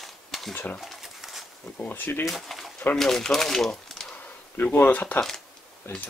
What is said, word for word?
지금처럼. 그리고 씨디 설명서 뭐 요거는 사탁 아시죠?